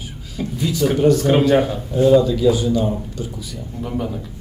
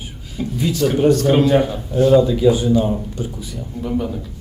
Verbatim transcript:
Wiceprezydent Radek Jarzyna, perkusja. Bębenek.